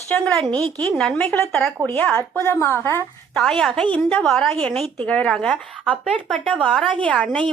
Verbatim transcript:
கஷ்டங்களை நீக்கி நன்மைகளை தரக்கூடிய அற்புதமாக தாயாக இந்த வாராகி அன்னை திகழ்கிறாங்க. அப்பேற்பட்ட வாராகி அன்னை